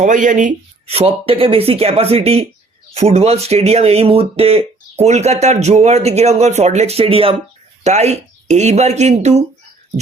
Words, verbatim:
সবাই জানি সব থেকে বেশি ক্যাপাসিটি ফুটবল স্টেডিয়াম এই মুহূর্তে কলকাতার যুবভারতী ক্রীড়াঙ্গন সল্টলেক স্টেডিয়াম। তাই এইবার কিন্তু